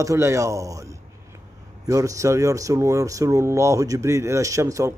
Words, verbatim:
ليال يرسل يرسل ويرسل الله جبريل إلى الشمس